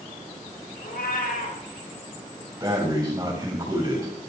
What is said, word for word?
Batteries not included.